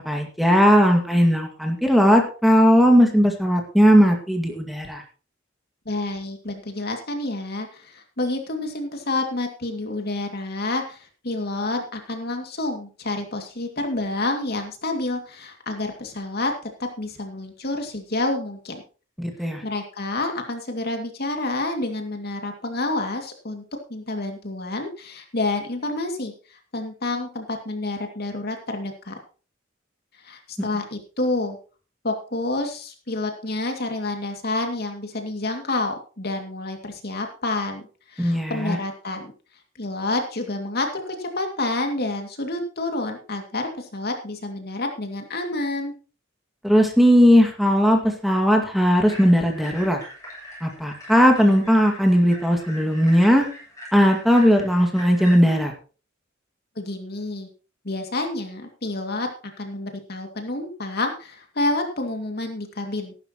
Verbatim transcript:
Apa aja langkah yang dilakukan pilot kalau mesin pesawatnya mati di udara? Baik, bantu jelaskan ya. Begitu mesin pesawat mati di udara, pilot akan langsung cari posisi terbang yang stabil agar pesawat tetap bisa meluncur sejauh mungkin. Gitu ya. Mereka akan segera bicara dengan menara pengawas untuk minta bantuan dan informasi tentang tempat mendarat darurat terdekat. Setelah itu, fokus pilotnya cari landasan yang bisa dijangkau dan mulai persiapan Ya. pendaratan. Pilot juga mengatur kecepatan dan sudut turun agar pesawat bisa mendarat dengan aman. Terus nih, kalau pesawat harus mendarat darurat, apakah penumpang akan diberitahu sebelumnya atau pilot langsung aja mendarat? Begini, biasanya pilot akan memberitahu penumpang lewat pengumuman di kabin.